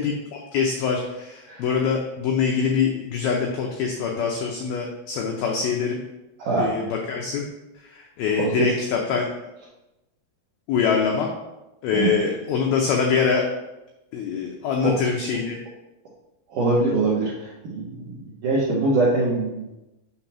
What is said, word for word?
bir podcast var. Bu arada bununla ilgili bir güzel de podcast var. Daha sonrasında sana tavsiye ederim. Ha. Ee, bakarsın. Ee, direkt kitaptan uyarlama. Ee, onu da sana bir ara e, anlatırım şeyini. Olabilir olabilir. Ya işte bu zaten